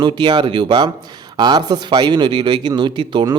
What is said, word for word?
തൊണ്ണൂറ്റിയാറ് രൂപ. R S S ഫൈവിന് ഒരു കിലോയ്ക്ക് നൂറ്റി തൊണ്ണൂറ്റി